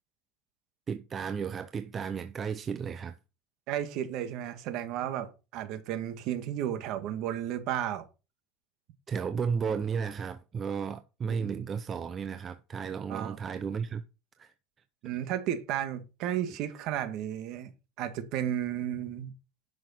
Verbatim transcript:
ติดตามอยู่ครับติดตามอย่างใกล้ชิดเลยครับใกล้ชิดเลยใช่ไหมแสดงว่าแบบอาจจะเป็นทีมที่อยู่แถวบนบนหรือเปล่าแถวบนบนนี่แหละครับก็ไม่หนึ่งก็สองนี่นะครับทายลองอ๋อลองทายดูไหมครับอืมถ้าติดตามใกล้ชิดขนาดนี้อาจจะเป็น